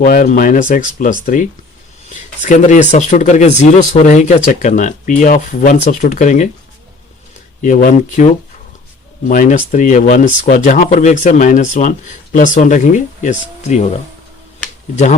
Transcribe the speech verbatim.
Square minus x plus three. इसके अंदर ये सब्स्टिट्यूट करके जीरोस हो रहे हैं क्या चेक करना है। पी ऑफ वन सब्स्टिट्यूट करेंगे, ये वन क्यूब माइनस थ्री, ये वन स्क्वायर, जहां पर भी एक्स है माइनस वन प्लस वन रखेंगे ये थ्री होगा, जहां